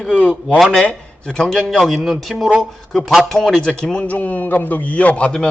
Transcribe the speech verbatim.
그 원에 경쟁력 있는 팀으로 그 바통을 이제 김문중 감독이 이어받으면